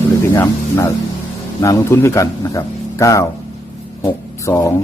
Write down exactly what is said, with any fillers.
เลขที่งามน่าน่าลงทุนคือกันนะครับเก้าหกสอง